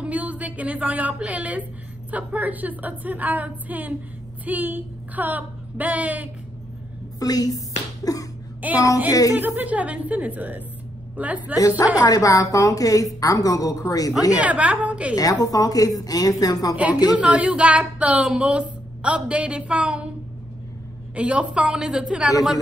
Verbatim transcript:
music and it's on your playlist, to purchase a ten out of ten tea cup bag, fleece, and, phone and case. Take a picture of it and send it to us. Let's, let's if somebody buy a phone case, I'm gonna go crazy. Oh yeah, buy a phone case. Apple phone cases and Samsung phone cases. If you know you got the most updated phone and your phone is a ten out of